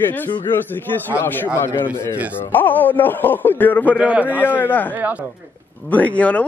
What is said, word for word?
Get two girls to kiss you, I'll, I'll shoot I'll my gun in the air, bro. Oh, no. You want to put it on the video or not? Blinky on the